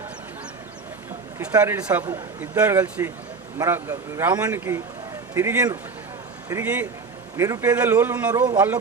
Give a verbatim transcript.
కిష్టారెడ్డి సాబు ఇద్దరు కలిసి మన గ్రామానికి తిరిగినరు. తిరిగి నిరుపేదలు వాళ్ళు ఉన్నారో వాళ్ళ